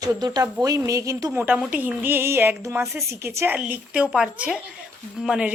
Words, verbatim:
চোদ্দোটা বই মেয়ে কিন্তু মোটামুটি হিন্দি এই এক দু মাসে শিখেছে আর লিখতেও পারছে, মানে